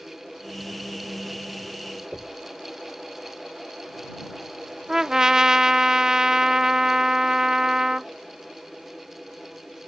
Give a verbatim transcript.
(no speech)